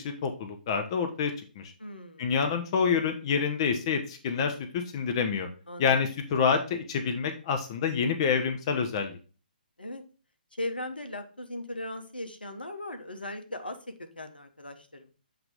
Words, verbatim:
bilinçli topluluklarda ortaya çıkmış. Hımm, Dünyanın çoğu yörün- yerinde ise yetişkinler sütü sindiremiyor. Yani anladım. sütü rahatça içebilmek aslında yeni bir evrimsel özellik. Evet. Çevremde laktoz intoleransı yaşayanlar var, özellikle Asya kökenli arkadaşlarım.